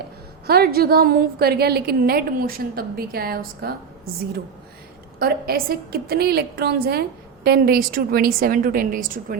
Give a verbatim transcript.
हर जगह मूव कर गया, लेकिन नेट मोशन तब भी क्या है उसका, ज़ीरो। और ऐसे कितने इलेक्ट्रॉन्स हैं, ten raise to twenty seven to ten raise to twenty